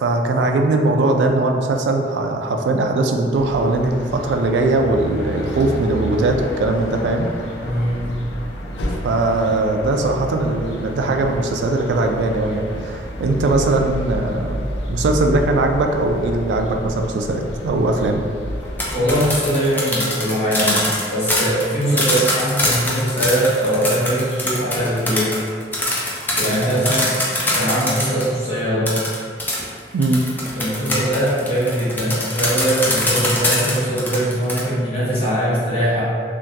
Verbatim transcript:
فكان عاجبني الموضوع ده، ان هو المسلسل ح- حرفيا احداثه بتدور حوالين الفتره اللي جايه والخوف من الروبوتات والكلام من ده، فاهم؟ فده صراحه ال- ده حاجه من المسلسلات اللي كانت عاجباني أوي يعني. انت مثلا آه، المسلسل ده كان عاجبك، او ايه اللي عاجبك مثلا مسلسلات او افلام؟ والله كده يعني معايا، بس في مسلسلات أحسن، في مسلسلات أو أفلام كتير أحسن كتير. يعني مثلا كان عامل مسلسل الصياد، امم المسلسل ده جامد جدا. أنا أقول لك المسلسل ده المسلسل ده إن هو كان بينافس على أعلى سلاحة.